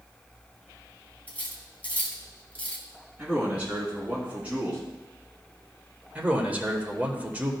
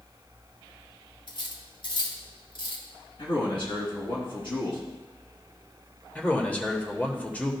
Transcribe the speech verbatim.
Everyone has heard of her wonderful jewels. Everyone has heard of her wonderful jewels.